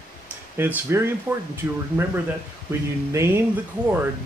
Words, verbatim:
And it's very important to remember that when you name the chord,